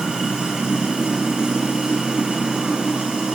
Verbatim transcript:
(no speech)